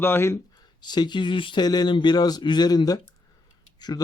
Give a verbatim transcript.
dahil sekiz yüz T L'nin biraz üzerinde. Şurada